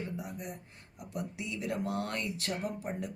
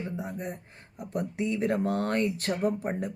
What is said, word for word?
இருந்தாங்க. அப்போ தீவிரமாய் ஜெபம் பண்ணு,